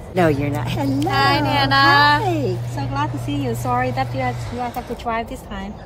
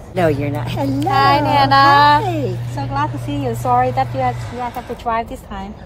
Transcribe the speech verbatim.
No, you're not. Hello. Hi, Nana. Hi. So glad to see you. Sorry that you have, you have to drive this time.